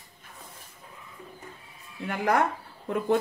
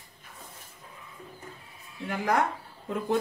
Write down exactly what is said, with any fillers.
நல்லா ஒரு